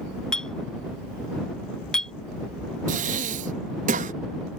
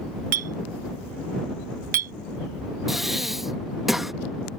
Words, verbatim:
(no speech)